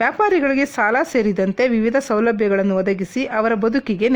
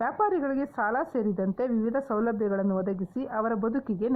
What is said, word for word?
ವ್ಯಾಪಾರಿಗಳಿಗೆ ಸಾಲ ಸೇರಿದಂತೆ ವಿವಿಧ ಸೌಲಭ್ಯಗಳನ್ನು ಒದಗಿಸಿ ಅವರ ಬದುಕಿಗೆ